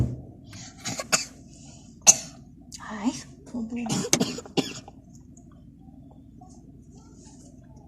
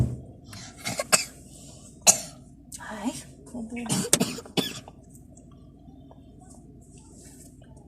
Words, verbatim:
哎，恐怖。